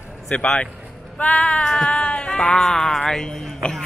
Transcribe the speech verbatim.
Say bye. Bye. Bye.